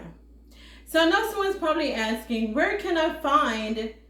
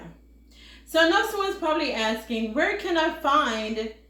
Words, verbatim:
So I know someone's probably asking, where can I find